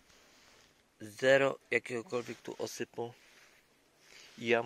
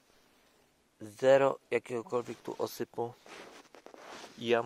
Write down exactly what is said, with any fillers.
Zero jakéhokoliv tu osypu. Jam